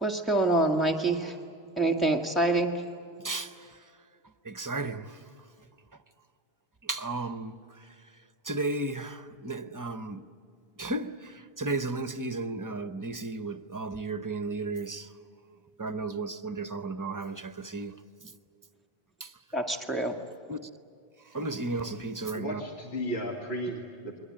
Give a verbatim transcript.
What's going on, Mikey? Anything exciting? Exciting. Um, today, um, today Zelensky's in uh, D C with all the European leaders. God knows what's what they're talking about. I haven't checked to see. That's true. I'm just eating on some pizza right now. Watched the uh, pre the